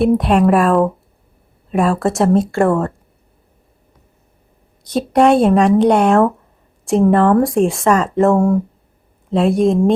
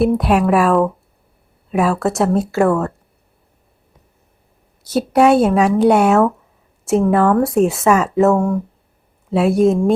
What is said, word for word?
ทิ่มแทงเราเราก็จะไม่โกรธคิดได้อย่างนั้นแล้วจึงน้อมศีรษะลงแล้วยืน